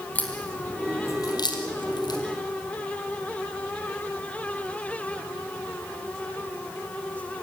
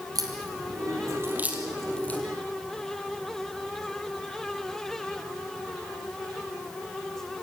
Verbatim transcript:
(no speech)